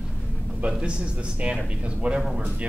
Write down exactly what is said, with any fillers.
But this is the standard because whatever we're given